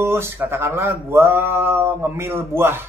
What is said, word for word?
Terus katakanlah gue ngemil buah,